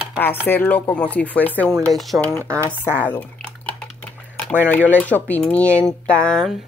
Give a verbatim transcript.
para hacerlo como si fuese un lechón asado. Bueno, yo le echo pimienta,